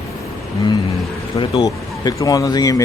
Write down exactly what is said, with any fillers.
음, 그래도 백종원 선생님의